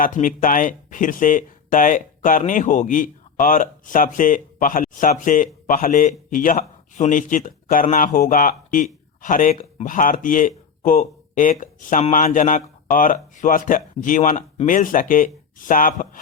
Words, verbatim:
प्राथमिकताएं फिर से तय करनी होगी और सबसे पहले सबसे पहले यह सुनिश्चित करना होगा कि हर एक भारतीय को एक सम्मानजनक और स्वस्थ जीवन मिल सके। साफ